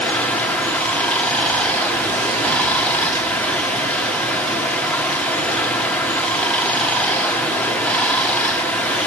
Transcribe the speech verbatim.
(no speech)